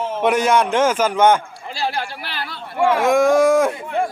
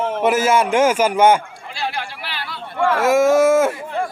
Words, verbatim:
ปริญญาณเด้อสั่นว่าเอ้ย